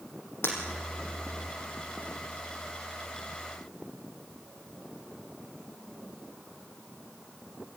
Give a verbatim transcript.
(no speech)